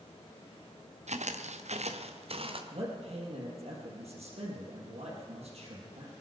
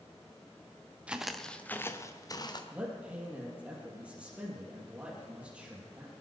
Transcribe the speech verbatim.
Let pain and its effort be suspended and life must shrink back.